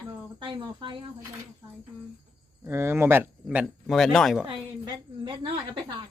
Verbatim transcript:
หม้อไตหม้อไฟเอาเขาจะหม้อไฟเออหม้อแบตแบตหม้อแบตน้อยบ่ไอ้แบตแบตน้อยเอาไปฝาก